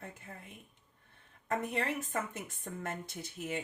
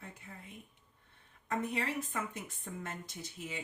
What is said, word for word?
Okay. I'm hearing something cemented here